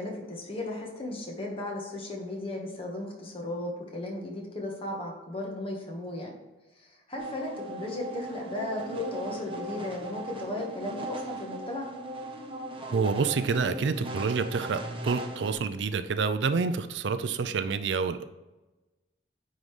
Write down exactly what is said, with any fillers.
أنا في التسويق لاحظت إن الشباب بقى على السوشيال ميديا بيستخدموا اختصارات وكلام جديد كده صعب على الكبار إن هم يفهموه يعني. هل فعلا التكنولوجيا بتخلق بقى طرق تواصل جديدة اللي ممكن تغير كلامنا أصلا في المجتمع؟ هو بُصّي كده أكيد التكنولوجيا بتخلق طرق تواصل جديدة كده، وده باين في اختصارات السوشيال ميديا وال